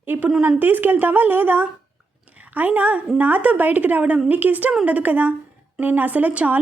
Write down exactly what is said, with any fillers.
ఇప్పుడు నువ్వు నన్ను తీసుకెళ్తావా లేదా? అయినా నాతో బయటికి రావడం నీకు ఇష్టం ఉండదు కదా. నేను అసలే చాలా